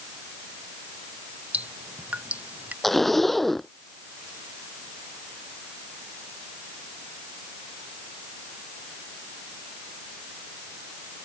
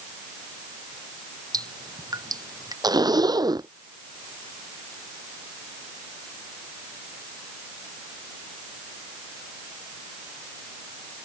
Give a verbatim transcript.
(no speech)